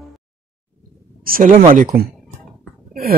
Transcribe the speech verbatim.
السلام عليكم.